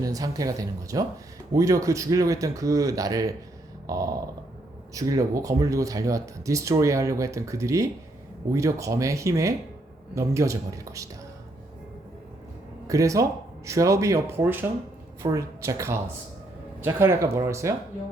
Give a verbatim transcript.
상태가 되는 거죠. 오히려 그 죽이려고 했던 그 나를 어, 죽이려고 검을 들고 달려왔던, 디스트로이 하려고 했던 그들이 오히려 검의 힘에 넘겨져 버릴 것이다. 그래서 shall be a portion for jackals. 자칼이 아까 뭐라고 했어요?